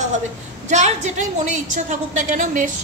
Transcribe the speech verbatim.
হবে, যার যেটাই মনে ইচ্ছা থাকুক না কেন মেষ